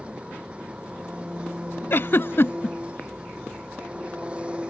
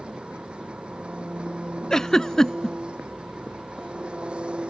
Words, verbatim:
(no speech)